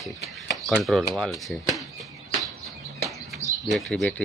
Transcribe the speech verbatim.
control વાલ છે battery battery